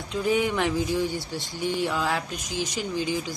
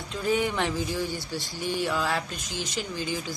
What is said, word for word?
Today my video is especially uh, appreciation video to